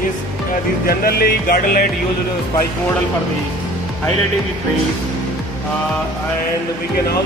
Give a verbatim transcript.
Is uh, this generally garden light used as spike model for the highlighting the trees, uh, and we can also